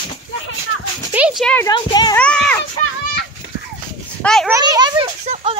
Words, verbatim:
Be chair, don't care. Ah! Alright, ready? Every, so, okay.